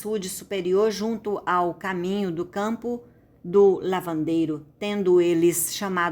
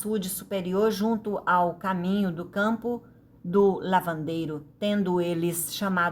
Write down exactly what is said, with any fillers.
açude superior junto ao caminho do campo do lavandeiro, tendo eles chamado